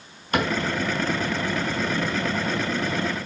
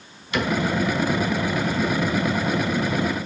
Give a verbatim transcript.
(no speech)